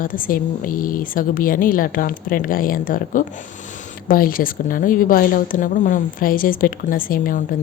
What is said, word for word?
తర్వాత సేమ్ ఈ సగ్గు బియ్యాన్ని ఇలా ట్రాన్స్పరెంట్గా అయ్యేంత వరకు బాయిల్ చేసుకున్నాను. ఇవి బాయిల్ అవుతున్నప్పుడు మనం ఫ్రై చేసి పెట్టుకున్న సేమియా ఉంటుంది